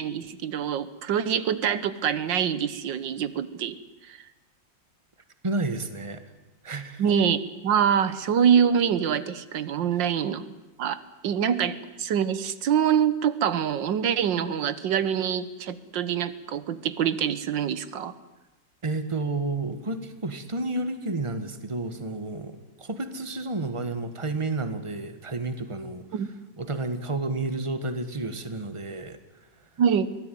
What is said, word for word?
ですけど、プロジェクターとかないですよね、塾って。少ないですね。ねえ、ああ、そういう面では確かにオンラインの、あ、いなんか、その質問とかもオンラインの方が気軽にチャットでなんか送ってくれたりするんですか？えーと、これ結構人によりけりなんですけど、その、個別指導の場合はもう対面なので、対面というかあの、うん。お互いに顔が見える状態で授業してるので、はい。